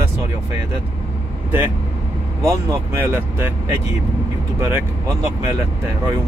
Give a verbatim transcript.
leszarja a fejedet, de vannak mellette egyéb youtuberek, vannak mellette rajongók,